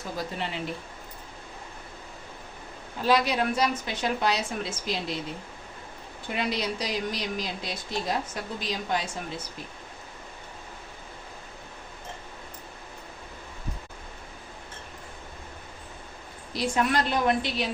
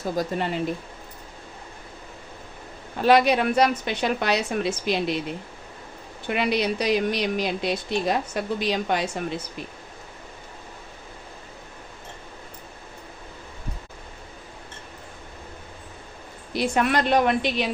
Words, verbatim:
చూబోతున్నానండి. అలాగే రంజాన్ స్పెషల్ పాయసం రెసిపీ అండి ఇది. చూడండి ఎంతో ఎమ్మి ఎమ్మి అండ్ టేస్టీగా సగ్గు బియ్యం పాయసం రెసిపీ. ఈ సమ్మర్లో ఒంటికి